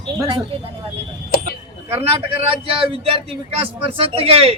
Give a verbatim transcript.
ಕರ್ನಾಟಕ ರಾಜ್ಯ ವಿದ್ಯಾರ್ಥಿ ವಿಕಾಸ್ ಪರಿಷತ್ಗೆ